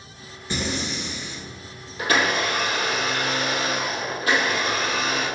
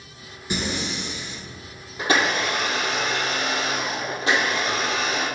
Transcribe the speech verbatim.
(no speech)